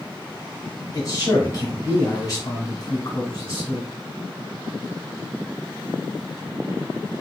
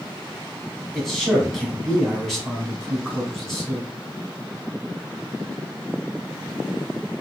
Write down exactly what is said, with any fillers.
It sure can't be, I responded, three quarters asleep.